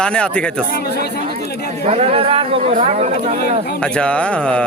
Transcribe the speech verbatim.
আনে আতি খাইতেছ আচ্ছা